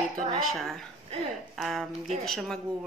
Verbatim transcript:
Dito na siya. Um, dito siya mag-work.